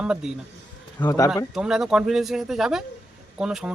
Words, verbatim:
Number দিই না। তারপরে তোমরা একদম কনফিডেন্সের সাথে যাবে, কোনো সমস্যা